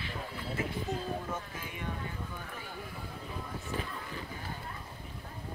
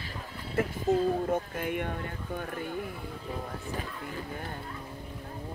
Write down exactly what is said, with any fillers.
Te juro que yo habría corrido a esa final.